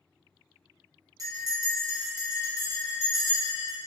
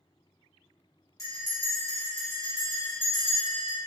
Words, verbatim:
(no speech)